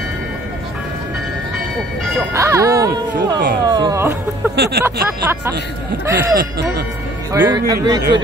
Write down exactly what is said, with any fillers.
Oh, super, super. I'm very good.